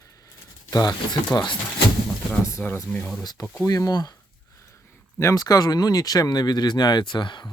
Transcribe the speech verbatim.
Так, це класно. Матрас, зараз ми його розпакуємо. Я вам скажу, ну нічим не відрізняється